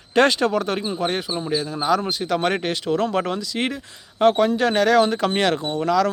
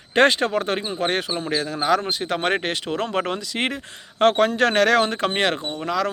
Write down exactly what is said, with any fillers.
டேஸ்ட்டை பொறுத்த வரைக்கும் குறைய சொல்ல முடியாதுங்க. நார்மல் சீத்தா மாதிரி டேஸ்ட் வரும். பட் வந்து சீடு கொஞ்சம் நிறையா வந்து கம்மியாக இருக்கும். நார்மல்